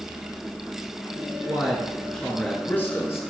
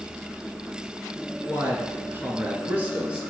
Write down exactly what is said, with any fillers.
While comrade Briscoe's